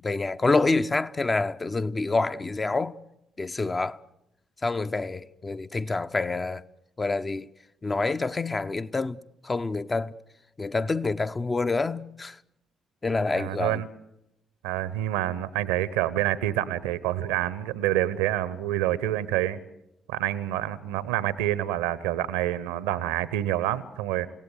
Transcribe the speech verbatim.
về nhà có lỗi về sát, thế là tự dưng bị gọi bị réo để sửa. Xong rồi phải người thì thỉnh thoảng phải à, gọi là gì, nói cho khách hàng yên tâm, không người ta người ta tức người ta không mua nữa, nên là lại ảnh À, thôi. hưởng. À, nhưng mà anh thấy kiểu bên i tê dạo này thấy có dự án đều đều như thế là vui rồi, chứ anh thấy bạn anh nó đang- nó cũng làm i tê, nó bảo là kiểu dạo này nó đào thải i tê nhiều lắm, xong rồi